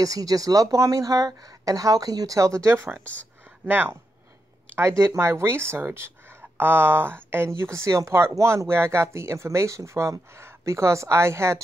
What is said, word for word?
Is he just love bombing her? And how can you tell the difference? Now, I did my research, uh, and you can see on part one where I got the information from, because I had